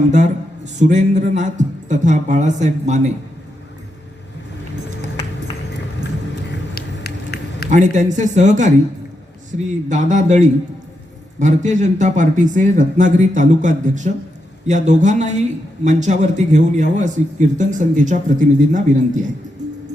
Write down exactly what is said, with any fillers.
आमदार सुरेंद्रनाथ तथा बाळासाहेब माने आणि त्यांचे सहकारी श्री दादा दळी भारतीय जनता पार्टीचे रत्नागिरी तालुकाध्यक्ष या दोघांनाही मंचावरती घेऊन यावं अशी कीर्तन संघाच्या प्रतिनिधींना विनंती आहे।